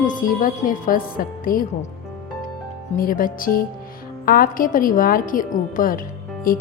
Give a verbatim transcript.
मुसीबत में फंस सकते हो। मेरे बच्चे, आपके परिवार के ऊपर एक